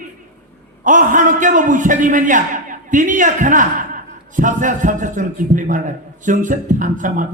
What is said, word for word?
अहानो के बो बुइसानि मानिया तिनि आखना सासे सासे जों जिफ्ले मारनाय जोंसो थामसा